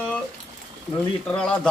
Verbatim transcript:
litre ਵਾਲਾ